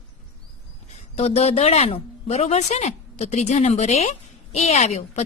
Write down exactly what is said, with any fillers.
તો દ દડાનો બરોબર છે ને, તો ત્રીજા નંબરે એ આવ્યો.